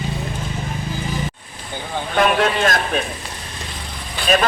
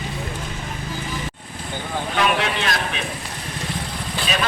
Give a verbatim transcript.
সঙ্গে নিয়ে আসবেন এবং